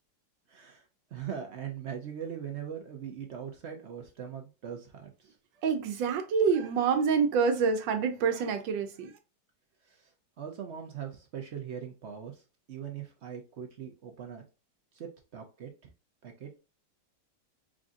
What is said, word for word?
And magically, whenever we eat outside, our stomach does hurts. Exactly. Moms and curses, one hundred percent accuracy. Also, moms have special hearing powers. Even if I quickly open a chips packet, packet,